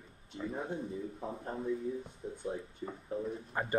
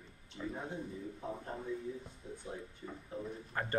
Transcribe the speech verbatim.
Do you have a new compound they use that's like tooth colored? I don't.